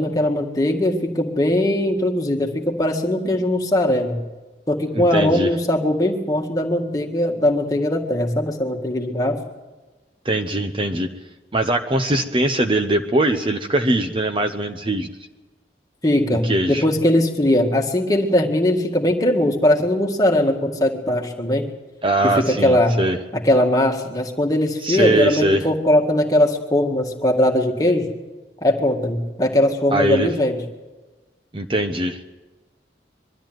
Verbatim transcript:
aquela manteiga fica bem introduzida, fica parecendo um queijo mussarela, só que com aroma e um Entendi. sabor bem forte da manteiga, da manteiga da terra, sabe essa manteiga de garrafa? Entendi, entendi. Mas a consistência dele depois, ele fica rígido, né? Mais ou menos rígido. O Fica, queijo. depois que ele esfria. Assim que ele termina, ele fica bem cremoso, parecendo mussarela quando sai do tacho também, que Ah, fica sim, aquela, sei. aquela massa. Mas quando ele esfria, Sei, geralmente o povo sei. coloca naquelas formas quadradas de queijo, aí pronto, né? Daquelas formas Aí ali ele. vende. Entendi.